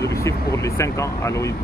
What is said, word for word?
Je le chiffre pour les cinq ans à l'O I B.